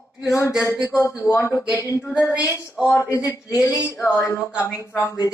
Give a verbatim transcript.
you know, just because you want to get into the race, or is it really, uh, you know, coming from within?